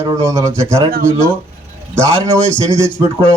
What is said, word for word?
రెండు వందలు వచ్చే కరెంటు బిల్లు దారిన పోయి శని తెచ్చి పెట్టుకోవడం